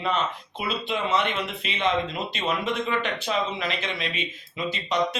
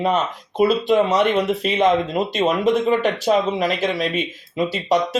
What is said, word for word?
நான் கொளுத்த மாதிரி வந்து ஃபீல் ஆகுது. நூற்றி ஒன்பது கூட டச் ஆகும்னு நினைக்கிறேன். மேபி நூற்றி பத்து